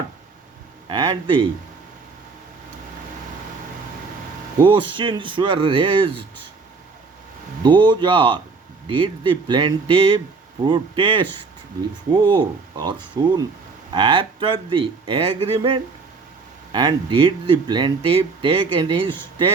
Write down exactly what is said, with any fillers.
and the questions were raised. Those are, did the plaintiff protest before or soon after the agreement, and did the plaintiff take any step